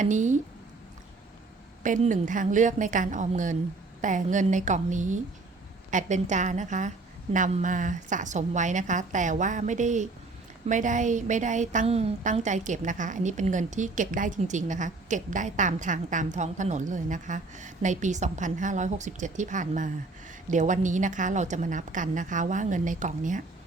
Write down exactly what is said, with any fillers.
อันนี้เป็นหนึ่งทางเลือกในการออมเงินแต่เงินในกล่องนี้แอดเบนจานะคะนำมาสะสมไว้นะคะแต่ว่าไม่ได้ไม่ได้ไม่ได้ตั้งตั้งใจเก็บนะคะอันนี้เป็นเงินที่เก็บได้จริงๆนะคะเก็บได้ตามทางตามท้องถนนเลยนะคะในปีสองพันห้าร้อยหกสิบเจ็ดที่ผ่านมาเดี๋ยววันนี้นะคะเราจะมานับกันนะคะว่าเงินในกล่องนี้